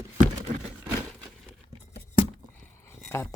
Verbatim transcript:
At